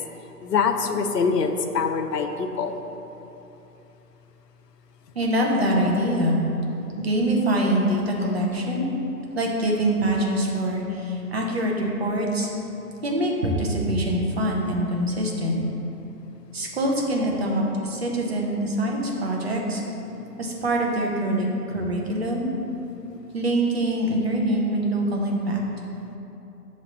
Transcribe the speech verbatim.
That's resilience powered by people. I love that idea. Gamifying data collection, like giving badges for accurate reports, can make participation fun and consistent. Schools can adopt citizen science projects as part of their curri- curriculum, linking learning with local impact.